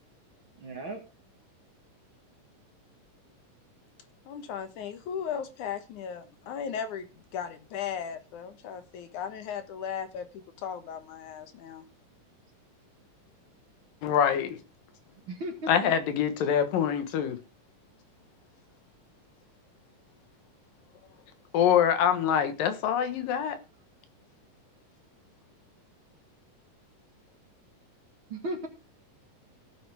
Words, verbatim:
Yeah. I'm trying to think who else packed me up. I ain't ever got it bad, but I'm trying to think. I didn't have to laugh at people talking about my ass now. Right. I had to get to that point too. Or I'm like, that's all you got?